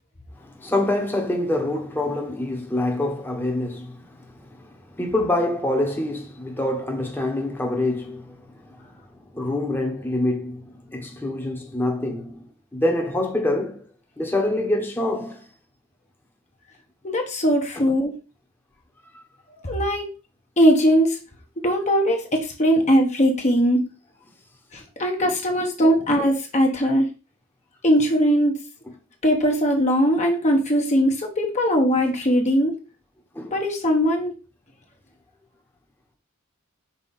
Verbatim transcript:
Sometimes I think the root problem is lack of awareness. People buy policies without understanding coverage, room rent limit, exclusions, nothing. Then at hospital, they suddenly get shocked. That's so true. Like, agents don't always explain everything, and customers don't ask either. Insurance papers are long and confusing, so people avoid reading. But if someone